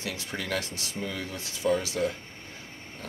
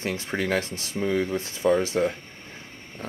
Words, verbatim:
things pretty nice and smooth with as far as the